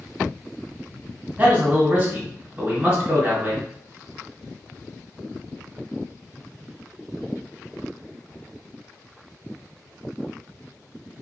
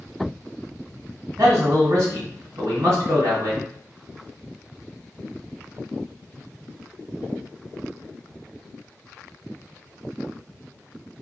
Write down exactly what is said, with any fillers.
That is a little risky, but we must go that way.